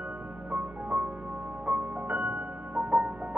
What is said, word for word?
(no speech)